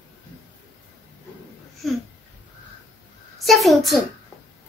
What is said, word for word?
seventeen.